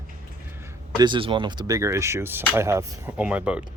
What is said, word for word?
This is one of the bigger issues I have on my boat.